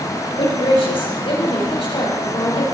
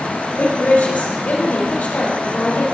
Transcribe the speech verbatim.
Good gracious, Emily, which part? Morgan